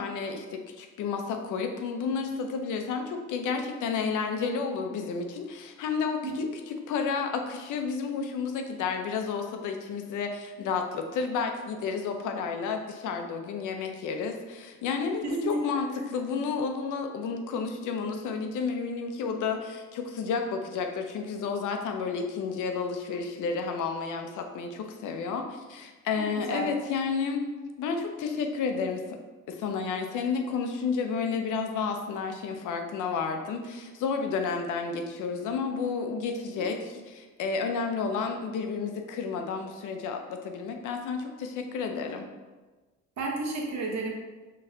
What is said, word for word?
tane, işte, küçük bir masa koyup bun bunları satabilirsem çok ge gerçekten eğlenceli olur bizim için. Hem de o küçük küçük para akışı bizim hoşumuza gider. Biraz olsa da içimizi rahatlatır. Belki gideriz o parayla dışarıda o gün yemek yeriz. Yani, evet, bu çok Kesinlikle. mantıklı. Bunu onunla bunu konuşacağım, ona söyleyeceğim. Eminim ki o da çok sıcak bakacaktır. Çünkü o zaten böyle ikinci el alışverişleri hem almayı hem satmayı çok seviyor. Eee, Evet, evet, evet. yani, ben çok teşekkür ederim sa sana. Yani, seninle konuşunca, böyle, biraz daha aslında her şeyin farkına vardım. Zor bir dönemden geçiyoruz ama bu geçecek. Eee, önemli olan birbirimizi kırmadan bu süreci atlatabilmek. Ben sana çok teşekkür ederim. Ben teşekkür ederim.